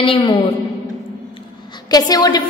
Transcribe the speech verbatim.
anymore. कैसे वो